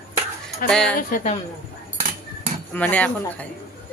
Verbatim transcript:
তাই মানে এখন খাই।